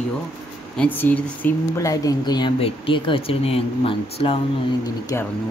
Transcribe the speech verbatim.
അയ്യോ ഞാൻ സീരിയസ് സിമ്പിളായിട്ട് എനിക്ക് ഞാൻ വെട്ടിയൊക്കെ വെച്ചിരുന്നത് ഞങ്ങൾക്ക് മനസ്സിലാവുമെന്ന് എനിക്ക് അറിഞ്ഞു.